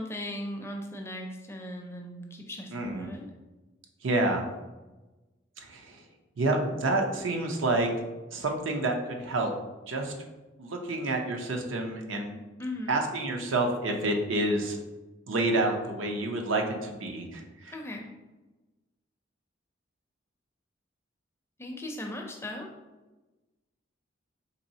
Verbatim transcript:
thing, on to the next, and then keep stressing about Mm. it. Yeah. Yep, that seems like something that could help. Just looking at your system and Mhm. asking yourself if it is laid out the way you would like it to be. Okay. Thank you so much, though.